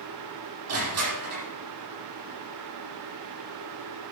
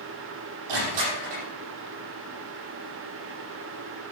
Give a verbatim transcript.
(no speech)